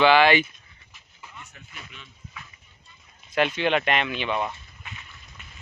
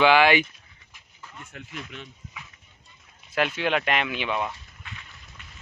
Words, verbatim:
भाई ये selfie selfie वाला टाइम नहीं है बाबा।